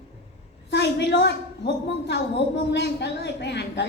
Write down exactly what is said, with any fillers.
ใส่ไปรถหกโมงเช้าหกโมงแรงก็เลยไปหันกัน